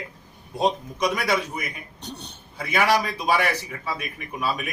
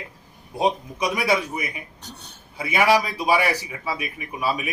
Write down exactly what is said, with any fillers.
बहुत मुकदमे दर्ज हुए हैं, हरियाणा में दोबारा ऐसी घटना देखने को ना मिले।